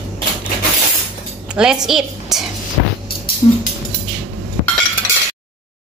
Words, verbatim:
Let's eat. Hmm.